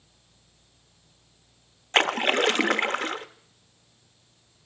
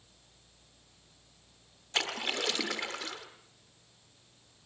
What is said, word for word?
(no speech)